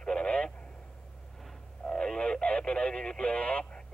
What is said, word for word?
からね。はいはい、慌てないでいいですよ。